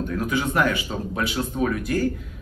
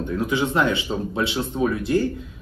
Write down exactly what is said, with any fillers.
Но ты же знаешь, что большинство людей